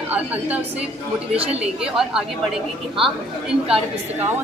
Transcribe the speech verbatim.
अंतर उससे मोटिवेशन लेंगे और आगे बढ़ेंगे कि हाँ इन कार्य पुस्तिकाओं